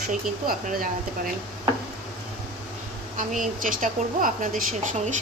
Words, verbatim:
অবশ্যই কিন্তু আপনারা জানাতে পারেন। আমি চেষ্টা করব আপনাদের সঙ্গে